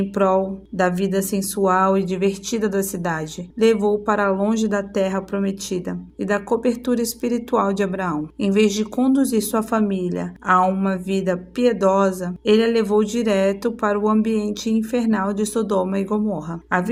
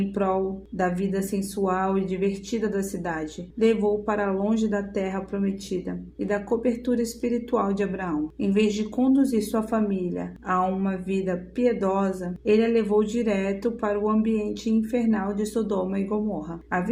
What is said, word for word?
em prol da vida sensual e divertida da cidade, levou para longe da terra prometida e da cobertura espiritual de Abraão. Em vez de conduzir sua família a uma vida piedosa, ele a levou direto para o ambiente infernal de Sodoma e Gomorra. A